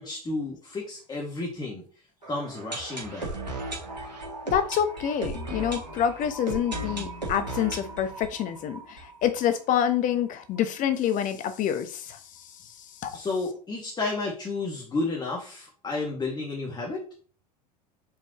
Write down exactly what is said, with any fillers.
to fix everything comes rushing back. That's okay. You know, progress isn't the absence of perfectionism, it's responding differently when it appears. So each time I choose good enough, I am building a new habit.